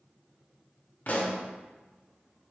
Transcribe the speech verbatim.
(no speech)